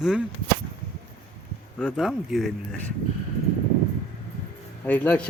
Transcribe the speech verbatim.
Hı? Burada daha mı güvenilir? Hayırlı akşamlar.